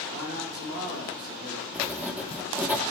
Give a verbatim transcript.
Why not tomorrow?